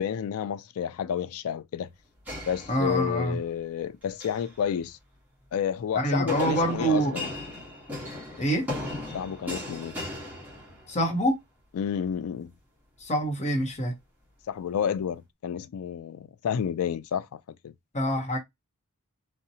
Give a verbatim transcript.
باينها انها مصر حاجه وحشه او كده. اه بس اه اه آه، بس يعني كويس. آه، هو ايوه صاحبه كان هو اسمه ايه برضو. اصلا؟ ايه؟ صاحبه كان اسمه ايه؟ صاحبه. امم صاحبه في ايه؟ مش فاهم. صاحبه اللي هو ادوارد كان اسمه فهمي باين، صح، او حاجه كده. اه حاجة.